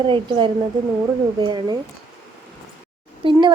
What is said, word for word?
Rate വരുന്നത് നൂറ് രൂപയാണ്. പിന്നെ